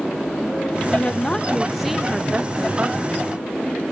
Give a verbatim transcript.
I have not yet seen her better husband.